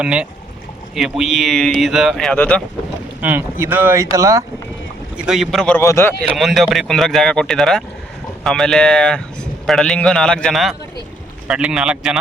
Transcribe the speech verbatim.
ಸೊನ್ನೆ ಈ ಇದು ಯಾವುದದು ಹ್ಞೂ ಇದು ಐತಲ್ಲ ಇದು ಇಬ್ಬರು ಬರ್ಬೋದು. ಇಲ್ಲಿ ಮುಂದೆ ಒಬ್ರಿಗೆ ಕುಂದ್ರಕ್ಕೆ ಜಾಗ ಕೊಟ್ಟಿದ್ದಾರೆ. ಆಮೇಲೆ ಪೆಡಲಿಂಗು ನಾಲ್ಕು ಜನ ಪೆಡ್ಲಿಂಗ್ ನಾಲ್ಕು ಜನ